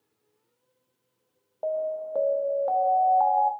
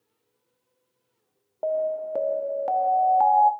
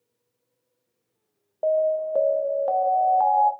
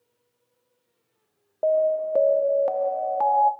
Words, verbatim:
(no speech)